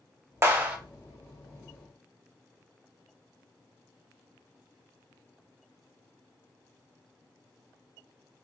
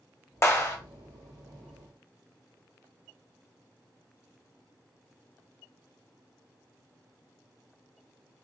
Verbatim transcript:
(no speech)